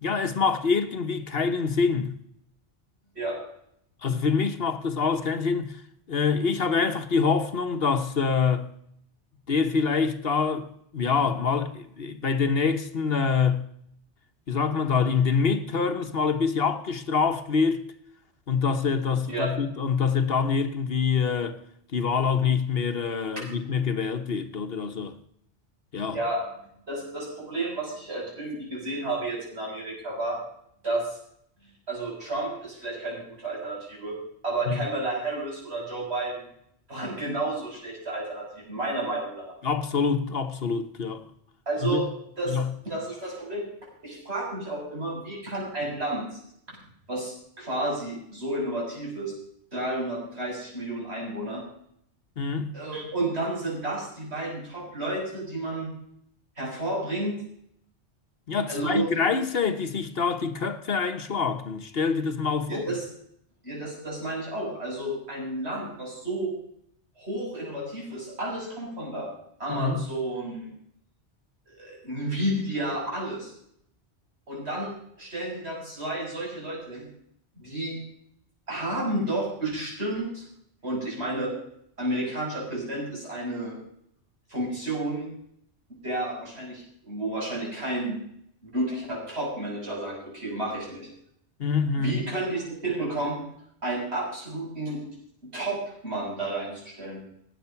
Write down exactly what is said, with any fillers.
Ja, es macht irgendwie keinen Sinn. Ja. Also für mich macht das alles keinen Sinn. Äh, ich habe einfach die Hoffnung, dass äh, der vielleicht da, ja, mal bei den nächsten, äh, wie sagt man da, in den Midterms mal ein bisschen abgestraft wird und dass er, dass, Ja. dass, und dass er dann irgendwie äh, die Wahl auch nicht mehr, äh, nicht mehr gewählt wird, oder? Also, ja. Ja, das, das Problem, was ich halt irgendwie gesehen habe jetzt in Amerika, war, dass, also Trump ist vielleicht keine gute Alternative, aber Kamala Harris oder Joe Biden waren genauso schlechte Alternativen, meiner Meinung nach. Absolut, absolut, ja. Also, das, ja. das ist das Problem. Ich frage mich auch immer, wie kann ein Land, was quasi so innovativ ist, dreihundertdreißig Millionen Einwohner, Mhm. äh, und dann sind das die beiden Top-Leute, die man hervorbringt. Ja, zwei Also, Greise, die sich da die Köpfe einschlagen. Stell dir das mal ja, vor. das, ja, das, das meine ich auch. Also ein Land, was so hoch innovativ ist, alles kommt von da. Mhm. Amazon, äh, Nvidia, alles. Und dann stellen die da zwei solche Leute hin, die haben doch bestimmt, und ich meine, amerikanischer Präsident ist eine Funktion, der wahrscheinlich, wo wahrscheinlich kein wirklicher Top-Manager sagt, okay, mache ich nicht. Mhm. Wie können die es hinbekommen, einen absoluten Top-Mann da reinzustellen?